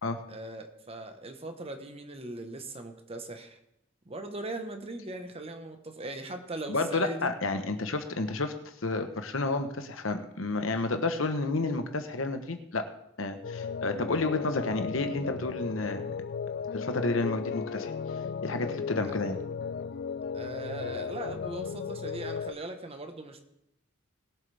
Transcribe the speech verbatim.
اه. آه، فالفترة دي مين اللي لسه مكتسح؟ برضه ريال مدريد، يعني خلينا متفق يعني حتى لو برضه السنة لا، دي. يعني انت شفت انت شفت برشلونه هو مكتسح، ف يعني ما تقدرش تقول ان مين المكتسح ريال مدريد، لا. آه، آه، طب قول لي وجهه نظرك، يعني ليه ليه انت بتقول ان في الفتره دي ريال مدريد مكتسح؟ ايه الحاجات اللي بتدعم كده يعني؟ آه لا، ببساطة شديدة، أنا خلي بالك أنا برضه مش